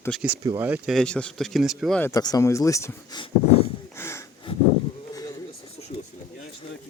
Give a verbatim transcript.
Пташки співають, а я читав, що пташки не співають, так само і з листям.